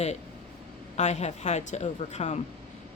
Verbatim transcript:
that I have had to overcome.